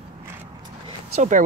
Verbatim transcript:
So bear